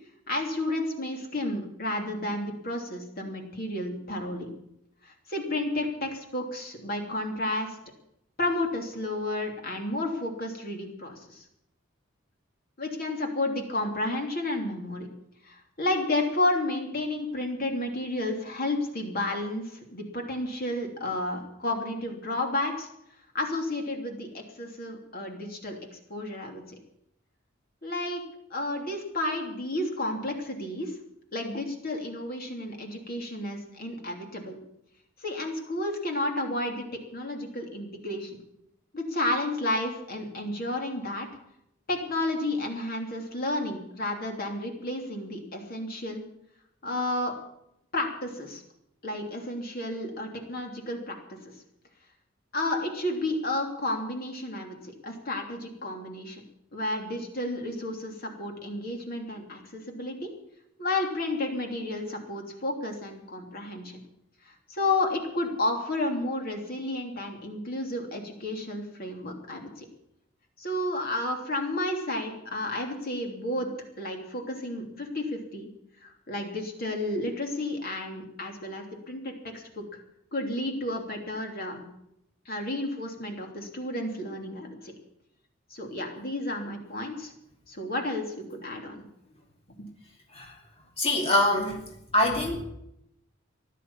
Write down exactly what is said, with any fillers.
and students may skim rather than the process the material thoroughly. See, printed textbooks, by contrast, promote a slower and more focused reading process, which can support the comprehension and memory. Like, therefore, maintaining printed materials helps the balance the potential uh, cognitive drawbacks associated with the excessive uh, digital exposure, I would say. Like, uh, despite these complexities, like digital innovation in education is inevitable. See, and schools cannot avoid the technological integration. The challenge lies in ensuring that technology enhances learning rather than replacing the essential uh, practices, like essential uh, technological practices. Uh, it should be a combination, I would say, a strategic combination where digital resources support engagement and accessibility, while printed material supports focus and comprehension. So, it could offer a more resilient and inclusive educational framework, I would say. So, uh, from my side, uh, I would say both, like focusing fifty-fifty, like digital literacy and as well as the printed textbook, could lead to a better uh, uh, reinforcement of the students' learning, I would say. So, yeah, these are my points. So, what else you could add on? See, um, I think